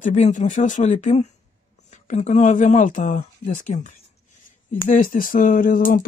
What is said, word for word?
trebuie într-un fel să o lipim, pentru că nu avem alta de schimb. Ideea este să rezolvăm